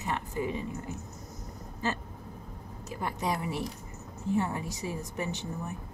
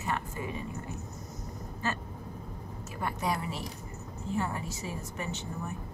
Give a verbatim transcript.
cat food anyway. No, get back there and eat. You can't really see the bench in the way.